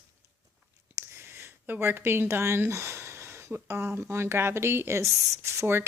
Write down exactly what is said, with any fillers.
The work being done um, on gravity is four